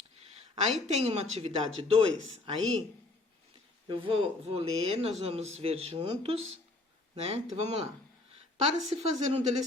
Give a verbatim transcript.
Aí tem uma atividade dois, aí eu vou, vou ler, nós vamos ver juntos, né? Então, vamos lá. Para se fazer um delecionamento